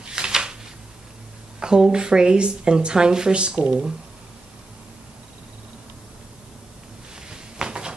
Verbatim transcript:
Code phrase and time for school.